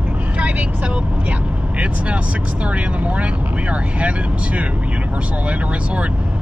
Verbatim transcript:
driving, so yeah. It's now six thirty in the morning. We are headed to Universal Orlando Resort.